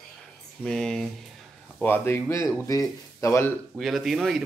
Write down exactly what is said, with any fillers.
මේ ඔය අද ඉුවේ උදේ දවල් උයලා තිනවා.